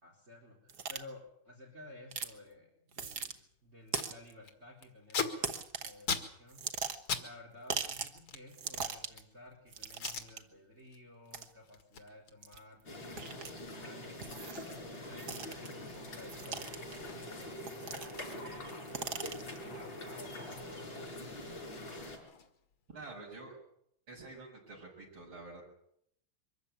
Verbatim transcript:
hacerlo. Pero acerca de esto, de, de, de la libertad que tenemos como religión, la verdad es que es como pensar que tenemos libre albedrío, capacidad de tomar Claro, yo es ahí donde te repito, la verdad.